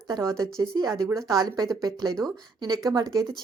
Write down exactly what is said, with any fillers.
తర్వాత వచ్చేసి అది కూడా తాలింపు అయితే పెట్టలేదు. నేను ఎక్క మటుకైతే